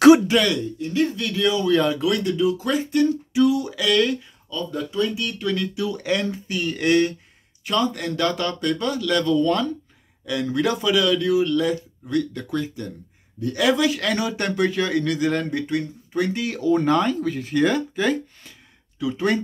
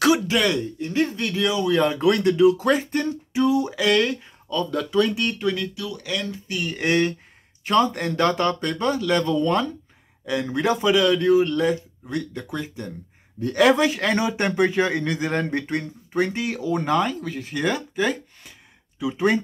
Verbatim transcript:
Good day! In this video, we are going to do question two A of the twenty twenty-two N C A Chart and Data paper, level one. And without further ado, let's read the question. The average annual temperature in New Zealand between twenty oh nine, which is here, okay, to twenty